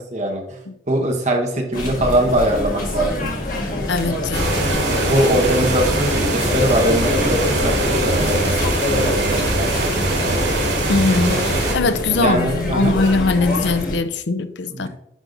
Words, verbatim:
Yani bu servis ekibinde falan da ayarlamak var. Evet. Bu organizasyon işleri var. Evet, güzel yani, oldu. Onu böyle halledeceğiz diye düşündük biz de.